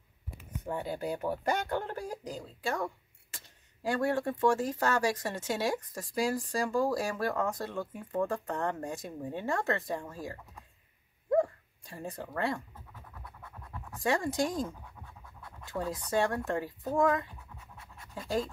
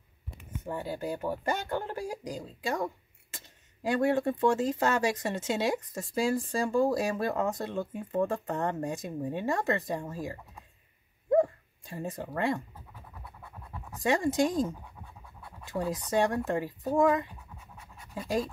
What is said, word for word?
Slide that bad boy back a little bit. There we go. And we're looking for the five X and the ten X, the spin symbol, and we're also looking for the five matching winning numbers down here. Woo. Turn this around. seventeen, twenty-seven, thirty-four, and eight.